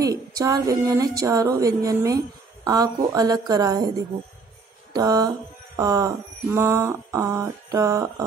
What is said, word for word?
चार व्यंजन है, चारों व्यंजन में आ को अलग करा है। देखो ट आ मा आ ट आ